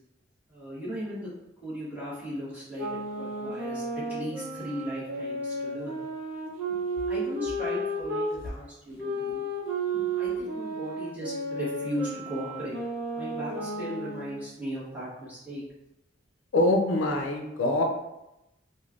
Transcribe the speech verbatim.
Uh, you know, even the choreography looks like it requires at least three lifetimes to learn. I once tried following a dance tutorial. I think my body just refused to cooperate. My back still reminds me of that mistake. Oh my god.